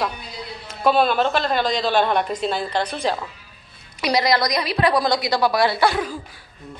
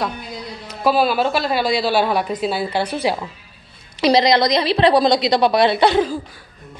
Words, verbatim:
Como mi mamá Luca le regaló diez dólares a la Cristina en cara sucia. Y me regaló diez a mí, pero después me lo quito para pagar el carro.